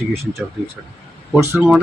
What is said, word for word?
investigation of the person. What's the model?